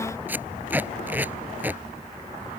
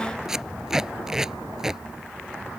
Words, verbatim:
(no speech)